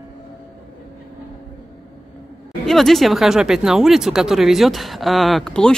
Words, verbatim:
И вот здесь я выхожу опять на улицу, которая ведет э, к площади